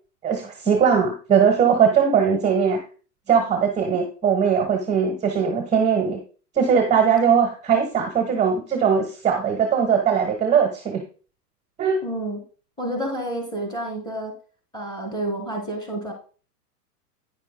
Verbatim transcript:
习惯了，有的时候和中国人见面，交好的姐妹，我们也会去，就是有个天命语，就是大家就很享受这种这种小的一个动作带来的一个乐趣。嗯，我觉得很有意思，这样一个呃对文化接受转。